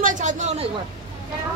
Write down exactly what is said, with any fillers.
来查那那一块。